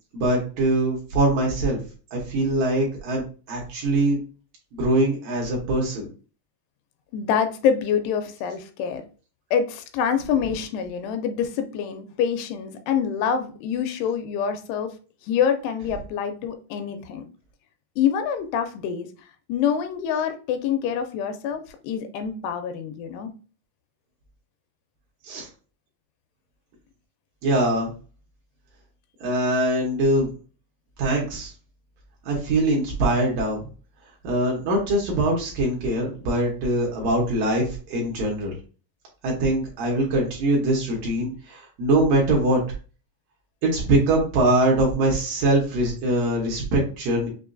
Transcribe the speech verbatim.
but uh, for myself, I feel like I'm actually growing as a person. That's the beauty of self care. It's transformational, you know, the discipline, patience, and love you show yourself here can be applied to anything. Even on tough days, knowing you're taking care of yourself is empowering, you know. Yeah, and uh, thanks. I feel inspired now. Uh, not just about skincare, but uh, about life in general. I think I will continue this routine no matter what. It's become part of my self res- uh, respect journey.